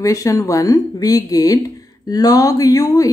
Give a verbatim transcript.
equation one, we get log u